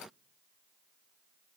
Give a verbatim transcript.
(no speech)